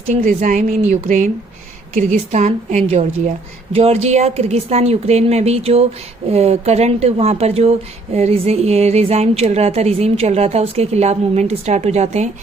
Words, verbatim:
regime in Ukraine, Kyrgyzstan and Georgia Georgia Kyrgyzstan Ukraine में भी जो करंट वहाँ पर जो रिजाइम चल रहा था रिजीम चल रहा था उसके खिलाफ मूवमेंट स्टार्ट हो जाते हैं।